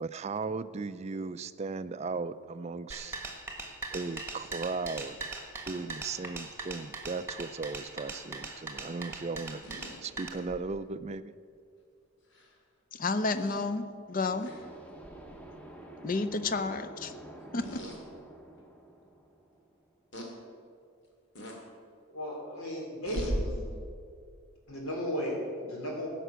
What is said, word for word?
But how do you stand out amongst a crowd doing the same thing? That's what's always fascinating to me. I don't know if y'all want to speak on that a little bit, maybe. I'll let Mo go. Lead the charge. Well, I mean, the number way, the number